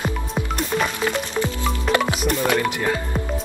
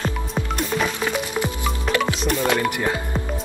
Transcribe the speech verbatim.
Sono da Rentia.